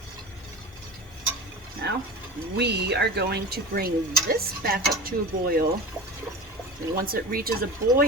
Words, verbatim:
Now we are going to bring this back up to a boil, and once it reaches a boil,